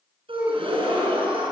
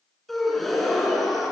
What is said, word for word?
(no speech)